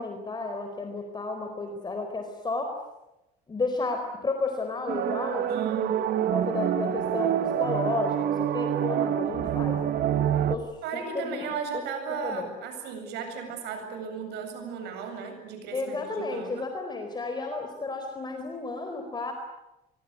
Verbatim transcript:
aumentar, ela quer botar uma coisa, ela quer só deixar proporcional igual, por conta da questão psicológica, não sei o que, a gente faz. Fora que também ela já estava, assim, já tinha passado pela mudança hormonal, né, de crescimento. Exatamente, de exatamente. Aí ela esperou acho que mais um ano, quatro,